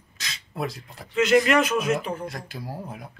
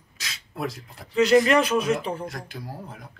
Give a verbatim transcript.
Voilà, c'est le portable. J'aime bien changer voilà, de temps en temps. Exactement, voilà.